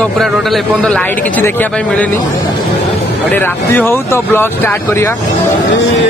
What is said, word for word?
तो पूरा total एपर्यंत light किसी देखा मिलनी गोटे राति हो तो ब्लॉग स्टार्ट करिया।